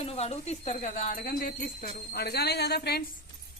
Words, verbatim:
నువ్వు అడుగుతూ ఇస్తారు కదా, అడగంది ఎట్లా ఇస్తారు? అడగాలే కదా ఫ్రెండ్స్.